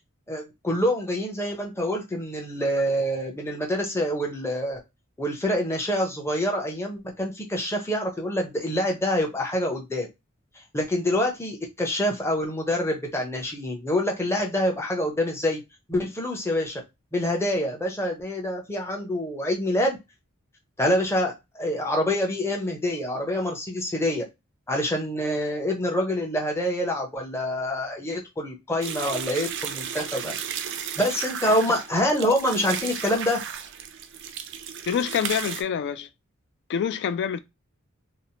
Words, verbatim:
كلهم جايين زي ما انت قلت من من المدارس وال والفرق الناشئه الصغيره، ايام ما كان في كشاف يعرف يقول لك اللاعب ده هيبقى حاجه قدام. لكن دلوقتي الكشاف او المدرب بتاع الناشئين يقول لك اللاعب ده هيبقى حاجه قدام ازاي؟ بالفلوس يا باشا، بالهدايا يا باشا. ده ده في عنده عيد ميلاد، تعالى يا باشا عربيه بي ام هديه، عربيه مرسيدس هديه، علشان ابن الراجل اللي هداه يلعب ولا يدخل قايمه ولا يدخل منتخب. بس انت هم هل هم مش عارفين الكلام ده؟ كيروش كان بيعمل كده يا باشا، كيروش كان بيعمل